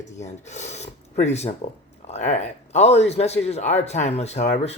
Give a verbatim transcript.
at the end. Pretty simple. All right. All of these messages are timeless, however, so